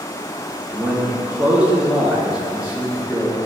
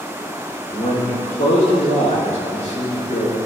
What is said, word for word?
And when he closed his eyes, I see the